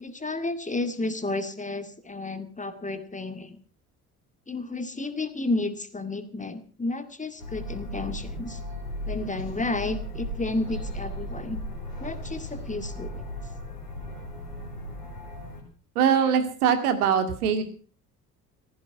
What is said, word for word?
The challenge is resources and proper training. Inclusivity needs commitment, not just good intentions. When done right, it benefits everyone, not just a few students. Well, let's talk about fail-